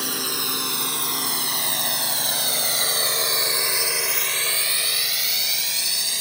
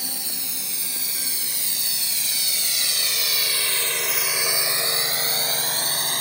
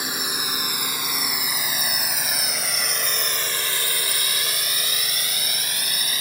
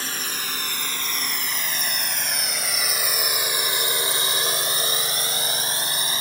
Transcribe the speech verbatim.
(no speech)